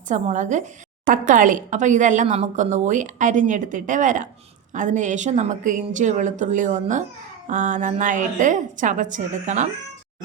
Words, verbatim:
പച്ചമുളക്, തക്കാളി. അപ്പോൾ ഇതെല്ലാം നമുക്കൊന്ന് പോയി അരിഞ്ഞെടുത്തിട്ട് വരാം. അതിനുശേഷം നമുക്ക് ഇഞ്ചി വെളുത്തുള്ളി ഒന്ന് നന്നായിട്ട് ചതച്ചെടുക്കണം.